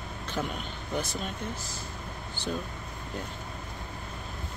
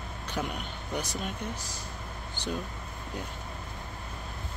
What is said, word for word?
kind of lesson, I guess. So yeah.